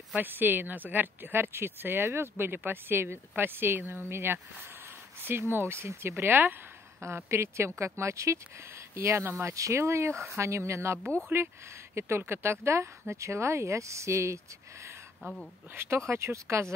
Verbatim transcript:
посеяно, горчица и овес были посеяны у меня седьмого сентября. Перед тем, как мочить, я намочила их, они мне набухли, и только тогда начала я сеять. Что хочу сказать.